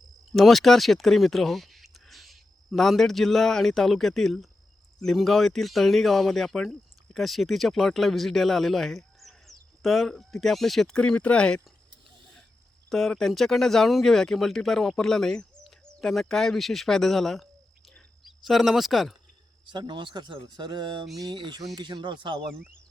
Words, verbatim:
नमस्कार शेतकरी मित्र हो, नांदेड जिल्हा आणि तालुक्यातील लिमगाव येथील तळणी गावामध्ये आपण एका शेतीच्या प्लॉटला व्हिजिट द्यायला आलेलो आहे। तर तिथे आपले शेतकरी मित्र आहेत, तर त्यांच्याकडनं जाणून घेऊया की मल्टीप्लायर वापरला नाही त्यांना काय विशेष फायदा झाला। सर नमस्कार। सर नमस्कार सर सर मी यशवंत किशनराव सावंत,